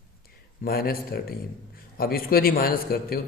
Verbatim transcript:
Minus thirteen. अब इसको यदि माइनस करते हो